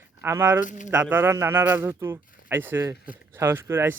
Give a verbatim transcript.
আমার দাদারা নানারা যেহেতু আইসে সাহস করে আইসে